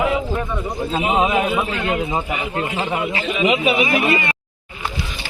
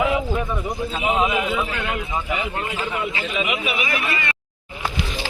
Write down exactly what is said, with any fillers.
એવું છે